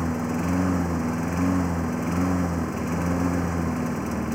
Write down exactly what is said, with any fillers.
(no speech)